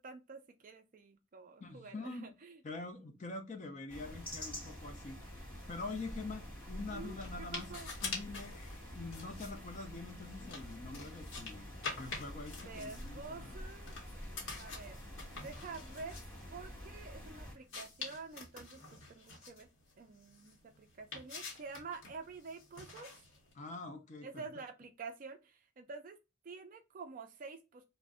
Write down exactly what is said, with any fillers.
tanto si quieres seguir como jugando. Creo, creo que debería de ser un poco así. Pero oye, Gemma, una duda nada más. Dime, ¿no te recuerdas bien entonces el nombre de tu del juego este? Verbosa. A ver, deja ver porque es una aplicación, entonces pues tengo que ver en mis aplicaciones. Se llama Everyday Puzzles. Ah, ok. Esa perfecto. Es la aplicación. Entonces tiene como seis, pues